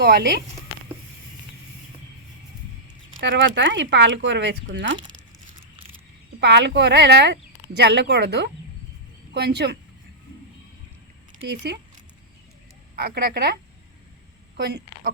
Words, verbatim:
వేసుకోవాలి. తర్వాత ఈ పాలకూర వేసుకుందాం. ఈ పాలకూర ఇలా జల్లకూడదు, కొంచెం తీసి అక్కడక్కడ కొంచెం